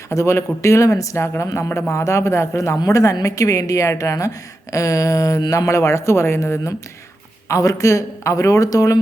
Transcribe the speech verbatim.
അതുപോലെ കുട്ടികൾ മനസ്സിലാക്കണം, നമ്മുടെ മാതാപിതാക്കൾ നമ്മുടെ നന്മയ്ക്ക് വേണ്ടിയായിട്ടാണ് നമ്മളെ വഴക്ക് പറയുന്നതെന്നും അവർക്ക് അവരോടത്തോളം